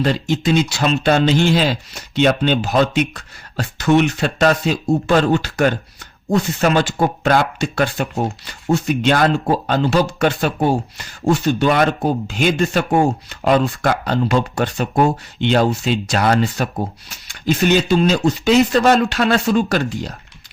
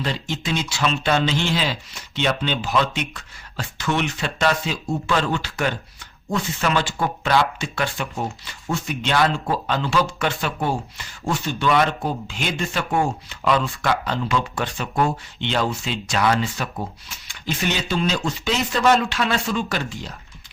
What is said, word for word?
अंदर इतनी क्षमता नहीं है कि अपने भौतिक स्थूल सत्ता से ऊपर उठकर उस समझ को प्राप्त कर सको, उस ज्ञान को अनुभव कर सको, उस द्वार को भेद सको और उसका अनुभव कर सको या उसे जान सको। इसलिए तुमने उस पे ही सवाल उठाना शुरू कर दिया।